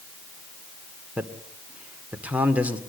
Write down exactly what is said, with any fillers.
But, but Tom doesn't